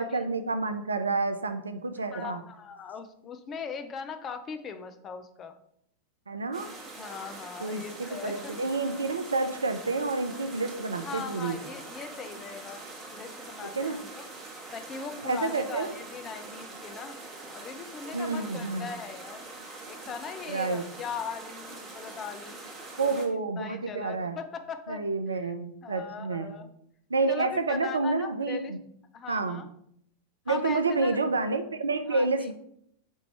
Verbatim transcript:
करने का मन कर रहा है, समथिंग कुछ हाँ ऐसा। हाँ, उस, उसमें एक गाना काफी फेमस था उसका। है ना? हाँ हाँ, ये तो है। लेकिन एक दिन सर्च करते हैं और उनकी लिस्ट बनाते हाँ हैं हाँ, पूरी। ये ये सही रहेगा। लिस्ट ठीक बनाते है हैं हम ना? लोग, ताकि वो ऐसा पुराने करते हैं। गाने भी नाइनटीज के ना अभी भी सुनने का मन करता है यार। एक था ना ये, राइट। या आली भगत आली, वो भी ओहो कितना ही बहुत चला प्यारा है। था। सही में, सच हाँ में। हाँ। नहीं नहीं, चलो फिर ऐसा करना बनाना तुम ना भी। प्लेलिस्ट। हाँ हाँ। हाँ हाँ, नहीं, तुम मैं मुझे ऐसे ना। भेजो गाने, फिर मैं एक हाँ प्लेलिस्ट ठीक।